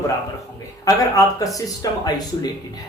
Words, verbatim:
बराबर होंगे। अगर आपका सिस्टम आइसोलेटेड है,